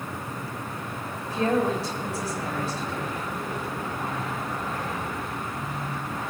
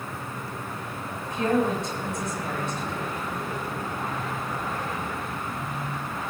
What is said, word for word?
Joe went to Princess Thursday.